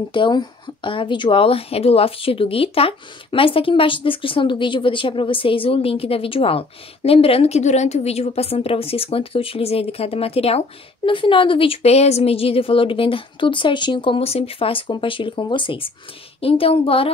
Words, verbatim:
Então, a videoaula é do Loft do Gui, tá? Mas tá aqui embaixo na descrição do vídeo, eu vou deixar pra vocês o link da videoaula. Lembrando que durante o vídeo eu vou passando pra vocês quanto que eu utilizei de cada material. No final do vídeo, peso, medida, valor de venda, tudo certinho, como eu sempre faço, compartilho com vocês. Então, bora